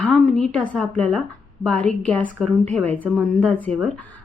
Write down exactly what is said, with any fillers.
दहा मिनिट असा आपल्याला बारीक गॅस करून ठेवायचं मंद आचेवर